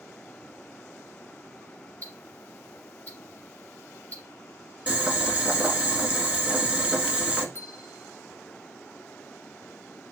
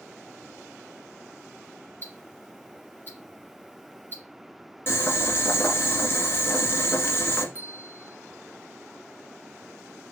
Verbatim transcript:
(no speech)